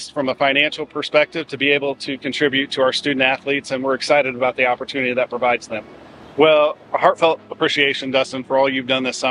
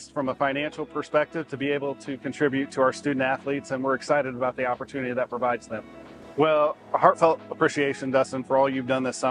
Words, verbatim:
from a financial perspective to be able to contribute to our student athletes, and we're excited about the opportunity that provides them. Well, a heartfelt appreciation, Dustin, for all you've done this summer.